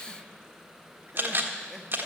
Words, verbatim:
(no speech)